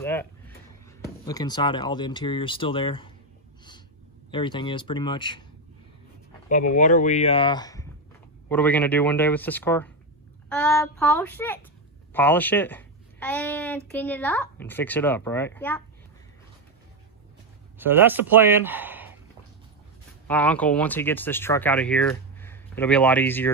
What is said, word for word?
that. Look inside it, all the interior is still there. Everything is pretty much. Bubba, what are we uh what are we gonna do one day with this car? Uh polish it. Polish it? And clean it up. And fix it up, right? Yeah. So that's the plan. My uncle, once he gets this truck out of here, it'll be a lot easier